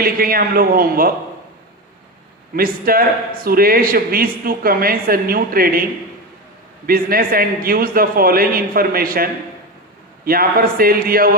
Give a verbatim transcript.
लिखेंगे हम लोग homework, mister Suresh wish to commence a new trading business and gives the following information. यहाँ पर सेल दिया हुआ